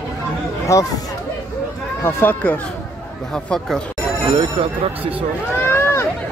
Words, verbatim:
Haf, Havakker. De Havakker. Leuke attracties hoor.